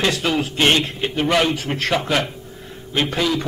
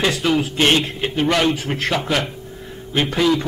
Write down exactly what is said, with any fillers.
Pistols gig, the roads were chocker with people